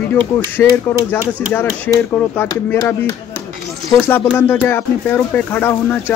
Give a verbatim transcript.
Video को share करो, ज़्यादा से ज़्यादा शेयर करो ताकि मेरा भी हौसला बुलंद हो जाए, अपने पैरों पे खड़ा होना चाहिए।